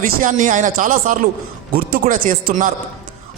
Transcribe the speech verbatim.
విషయాన్ని ఆయన చాలాసార్లు గుర్తు కూడా చేస్తున్నారు.